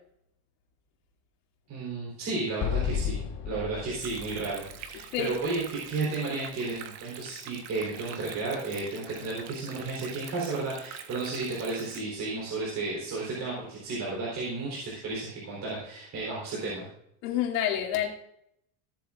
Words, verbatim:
Mm, sí, la verdad que sí, la verdad que sí, muy raro. Pero Pero oye, fí- fíjate María que de momento sí eh, me tengo que retirar, eh, tengo que tener lo que es una emergencia aquí en casa, ¿verdad? Pero no sé si te parece si seguimos sobre este, sobre este tema, porque sí, la verdad que hay muchas experiencias que contar eh, bajo este tema. dale, dale.